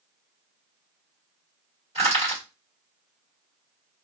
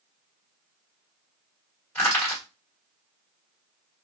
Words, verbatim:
(no speech)